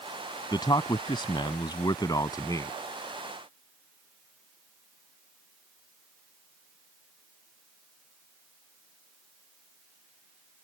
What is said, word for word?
The talk with this man was worth it all to me.